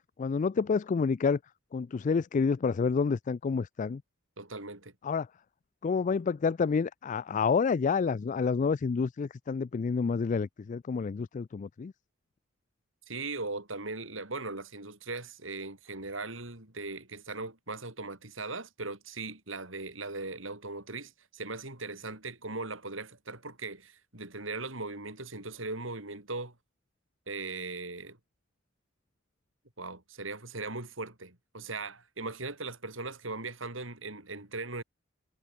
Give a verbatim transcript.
Cuando no te puedes comunicar con tus seres queridos para saber dónde están, cómo están. Totalmente. Ahora, ¿cómo va a impactar también a- ahora ya a las, a las nuevas industrias que están dependiendo más de la electricidad, como la industria automotriz? Sí, o también, la- bueno, las industrias en general de que están au- más automatizadas, pero sí, la de la de la automotriz se me hace interesante cómo la podría afectar porque detendría los movimientos y entonces sería un movimiento, eh, wow, sería, sería muy fuerte. O sea, imagínate las personas que van viajando en, en, en tren